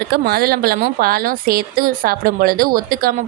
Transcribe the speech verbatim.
மாதுளம்பழமும் பாலும் சேர்த்து சாப்பிடும் பொழுது ஒத்துக்காமல்